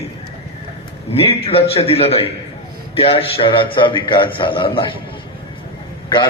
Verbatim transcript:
नीट लक्ष दिलं नाही त्या शहराचा विकास झाला नाही.